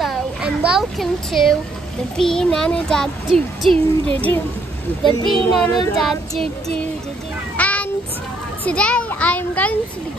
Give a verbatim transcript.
Hello and welcome to the Bee Nana Dad do do do do. The Bee Nana Dad do do do do. And today I am going to be